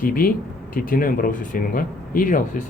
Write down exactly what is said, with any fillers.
디비, 디티는 뭐라고 쓸 수 있는 거야? 일이라고 쓸 수